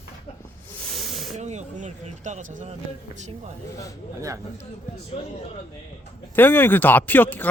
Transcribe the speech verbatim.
태영이가 공을 긁다가 저 사람이 친 거 아니야? 아니야 아니야. 태영이 형이 그래도 앞이었기